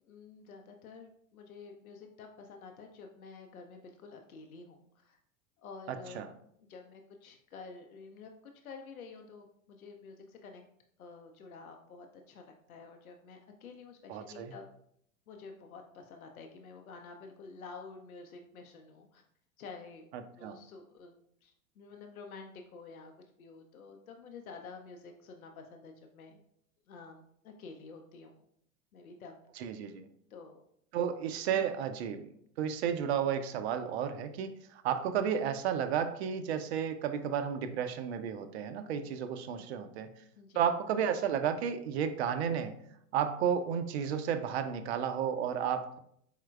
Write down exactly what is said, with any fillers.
उम, ज़्यादातर मुझे म्यूज़िक तब पसंद आता है जब मैं घर में बिल्कुल अकेली हूँ, और अ, अच्छा। जब मैं कुछ कर रही मतलब कुछ कर भी रही हूँ तो मुझे म्यूज़िक से कनेक्ट अ, जुड़ाव बहुत अच्छा लगता है। और जब मैं अकेली हूँ बहुत स्पेशली सही। तब मुझे बहुत पसंद आता है कि मैं वो गाना बिल्कुल लाउड म्यूज़िक में सुनूँ। चाहे अच्छा। वो सु अ, मतलब रोमांटिक हो या कुछ भी हो, तो तब मुझे ज़्यादा म्यूज़िक सुनना पसंद है जब मैं अ, अकेली होती हूँ, मे बी तब। जी, जी, जी। तो तो इससे अ, जी, तो इससे जुड़ा हुआ एक सवाल और है कि आपको कभी ऐसा लगा कि जैसे कभी-कभार हम डिप्रेशन में भी होते हैं ना, कई चीज़ों को सोच रहे होते हैं। तो जी। आपको कभी ऐसा लगा कि ये गाने ने आपको उन चीज़ों से बाहर निकाला हो और आप